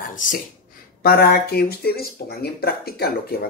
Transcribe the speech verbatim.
al C, para que ustedes pongan en práctica lo que van